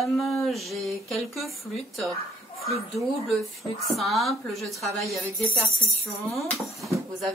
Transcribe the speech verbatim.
J'ai quelques flûtes, flûtes doubles, flûtes simples, je travaille avec des percussions. Vous avez